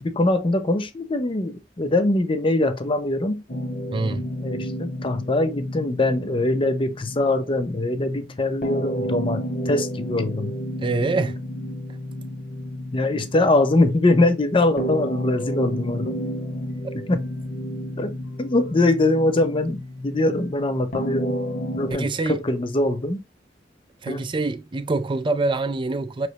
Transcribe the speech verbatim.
Bir konu hakkında konuşmayacak bir ödev miydi neydi hatırlamıyorum. Hı. Ee, işte tahtaya gittim ben öyle bir kızardım, öyle bir terliyorum, domates gibi oldum. E Ya işte ağzım birbirine girdi anlatamadım, rezil oldum orada. Direkt dedim hocam ben gidiyorum, ben anlatamıyorum. peki Zaten şey kıpkırmızı oldum. peki Ha, şey ilkokulda böyle hani yeni okula